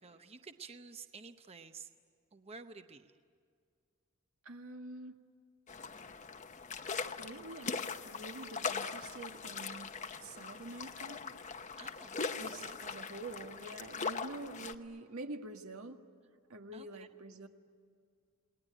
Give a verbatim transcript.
So if you could choose any place, where would it be? Um, lately I've really been interested in South America as a whole. Yeah, I don't know really, maybe Brazil. I really Okay. like Brazil.